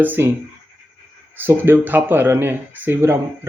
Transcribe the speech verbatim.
સિંહ, સુખદેવ થાપર અને શિવરામ